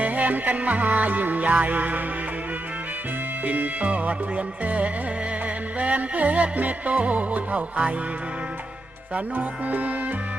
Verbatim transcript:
แทนกันมายิ่งใหญ่กินทอดเรือนแสนแหวนเพชรเม็ดโตเท่าไข่สนุก